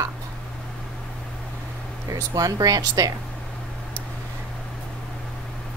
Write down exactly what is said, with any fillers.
There's one branch there.